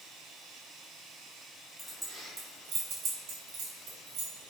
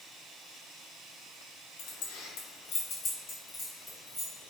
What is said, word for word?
(no speech)